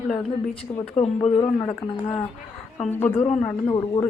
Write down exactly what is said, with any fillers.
இருந்து பீச்சுக்கு பார்த்துக்க ரொம்ப தூரம் நடக்கணுங்க. ரொம்ப தூரம் நடந்து ஒரு ஒரு